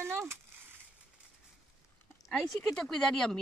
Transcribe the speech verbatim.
No. Ahí sí que te cuidarían bien.